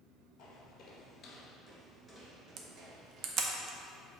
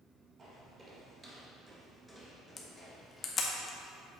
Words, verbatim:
(no speech)